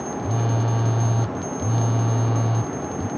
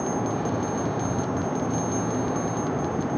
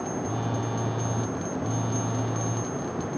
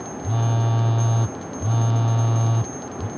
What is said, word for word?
(no speech)